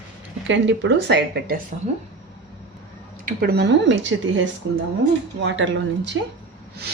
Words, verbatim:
ఇక్కడి ఇప్పుడు సైడ్ పెట్టేస్తాము. ఇప్పుడు మనం మిర్చి తీసేసుకుందాము వాటర్లో నుంచి.